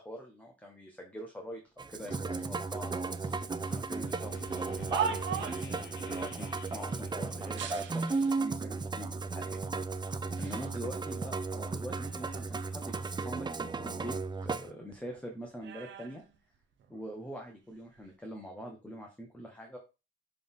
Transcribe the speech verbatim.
حوار ان هو كان بيسجلوا شرايط او كده انما دلوقتي مسافر مثلا بلد تانية وهو عادي كل يوم احنا بنتكلم مع بعض، كل يوم عارفين كل حاجه